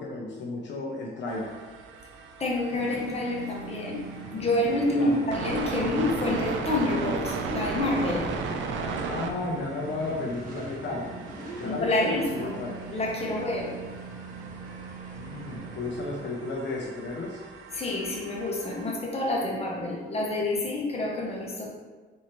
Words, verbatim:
Me gustó mucho el tráiler. Tengo que ver el tráiler también. Yo el último tráiler que vi fue el de Thunderbolts, la de Marvel. Ah, me ha grabado la película de tal. No la he visto, la quiero ver. ¿Te gustan las películas de superhéroes? Sí, sí me gustan, más que todas las de Marvel. Las de D C creo que no he visto